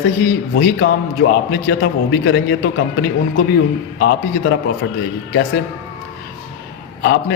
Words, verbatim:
ही वही काम जो आपने किया था वो भी करेंगे तो कंपनी उनको भी उन आप ही की तरह प्रॉफिट देगी। कैसे? आपने